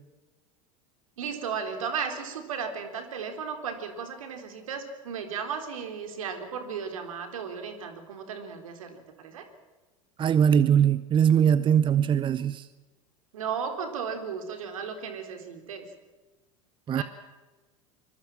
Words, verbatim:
Listo, vale. Toma, estoy súper atenta al teléfono. Cualquier cosa que necesites, me llamas y si algo por videollamada te voy orientando cómo terminar de hacerlo, ¿te parece? Ay, vale, Julie, eres muy atenta, muchas gracias. No, con todo el gusto, Jonah, lo que necesites. Vale.